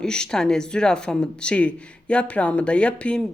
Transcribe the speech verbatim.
üç tane zürafamı şey yaprağımı da yapayım.